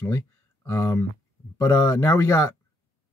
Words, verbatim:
definitely. Um, but uh, now we got